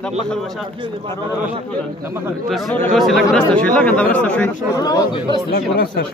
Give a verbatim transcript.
تو سي لا براستا شوي لا كان براستا شوي لا براستا